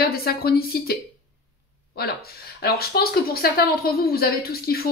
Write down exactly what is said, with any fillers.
des synchronicités. Voilà. Alors je pense que pour certains d'entre vous, vous avez tout ce qu'il faut